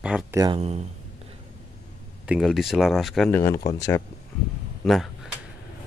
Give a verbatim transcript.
part yang tinggal diselaraskan dengan konsep. Nah,